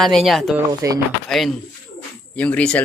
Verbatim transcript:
Ano niya, turo ko sa inyo. Ayun, yung gristle